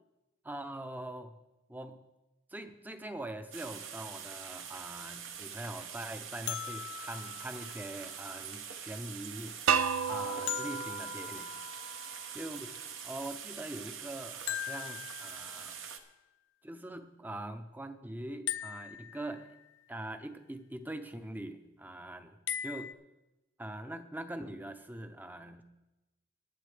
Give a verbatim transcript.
呃，我最最近我也是有跟我的啊、女朋友在在 Netflix 看看一些呃悬疑啊、类型的电影，就哦我记得有一个好像啊、就是啊、关于啊、一个啊、一个一一对情侣啊、就啊、那那个女的是啊、